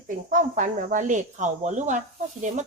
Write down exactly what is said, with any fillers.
เป็นความฝันแบบว่าเลขเข่าบ่หรือว่าเขาสิได้มา